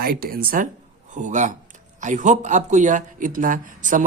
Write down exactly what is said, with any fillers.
Right answer होगा। I hope आपको यह इतना समझ